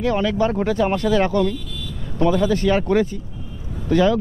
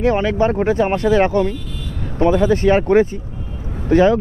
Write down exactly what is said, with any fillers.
অনেকবার ঘটেছে আমার সাথে এরকমই, তোমাদের সাথে শেয়ার করেছি। তো যাই হোক,